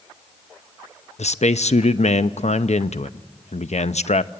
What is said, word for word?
The spacesuited man climbed into it and began strapping